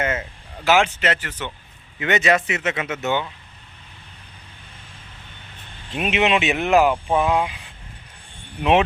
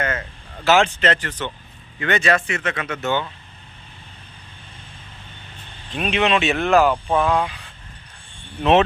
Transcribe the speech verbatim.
God ಸ್ಟ್ಯಾಚ್ಯೂಸು ಇವೇ ಜಾಸ್ತಿ ಇರ್ತಕ್ಕಂಥದ್ದು. ಹಿಂಗಿವೆ ನೋಡಿ ಎಲ್ಲ. ಅಪ್ಪ ನೋಡಿ